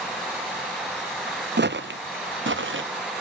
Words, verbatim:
(no speech)